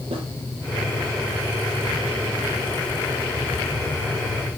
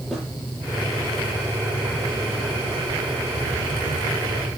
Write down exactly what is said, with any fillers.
(no speech)